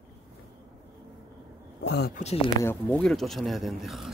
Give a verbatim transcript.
아, 포채질을 해갖고 모기를 쫓아내야 되는데